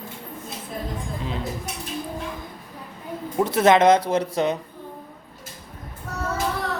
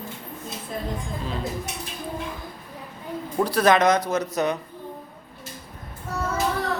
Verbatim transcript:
पुढचं झाड वाच वरचं.